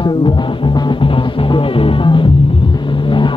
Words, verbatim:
two, steady.